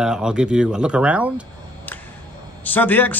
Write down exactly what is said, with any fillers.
Uh, I'll give you a look around. So the X